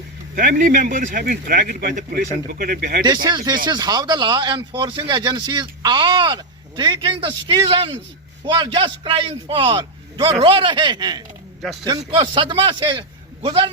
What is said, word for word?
Family members have been dragged by the police and pocketed behind this the is this is how the law enforcing agencies are treating the citizens who are just crying for, जो रो रहे हैं, जिनको सदमा से गुजर